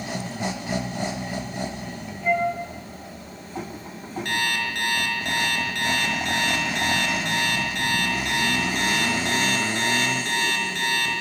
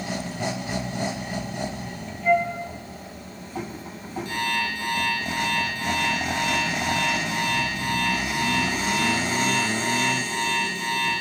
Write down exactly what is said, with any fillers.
(no speech)